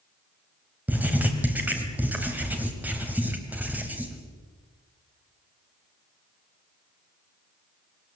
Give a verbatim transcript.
(no speech)